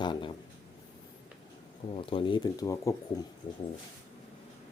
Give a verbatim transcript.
การนะครับก็ตัวนี้เป็นตัวควบคุมโอ้โห